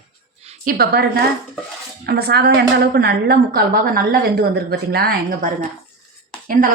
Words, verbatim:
இப்போ பாருங்கள் நம்ம சாதம் எந்த அளவுக்கு நல்லா முக்கால் பாகம் நல்லா வெந்து வந்திருக்கு பார்த்தீங்களா? எங்கே பாருங்கள் எந்த அளவுக்கு